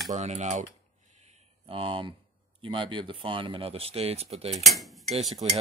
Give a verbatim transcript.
burning out. Um, you might be able to find them in other states, but they basically have